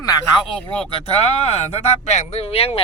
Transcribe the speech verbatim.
หนาขาวอกโลกกับเธอเธอถ้าแป้งด้วยเมียงแม่